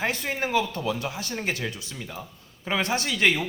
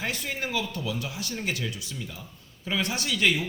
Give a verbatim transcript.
할 수 있는 것부터 먼저 하시는 게 제일 좋습니다. 그러면 사실 이제 요